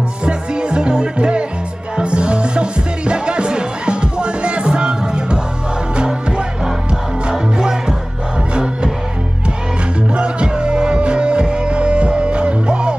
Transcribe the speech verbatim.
Sexy isn't on the day. So city that got you. One last time. What? What? Oh yeah. Whoa.